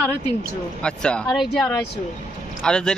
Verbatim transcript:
আরো তিনশো। আচ্ছা, আর এই যে আড়াইশো। আর